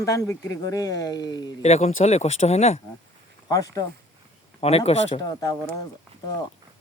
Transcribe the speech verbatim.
ধান বিক্রি করে এরকম চলে, কষ্ট হয় না? কষ্ট, অনেক কষ্ট। তারপরে তো